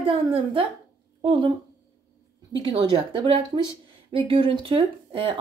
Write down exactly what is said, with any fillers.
Çaydanlığımda oğlum bir gün ocakta bırakmış ve görüntü e,